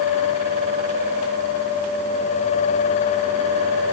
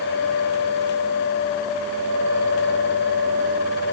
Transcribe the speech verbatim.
(no speech)